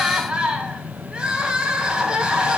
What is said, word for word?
(no speech)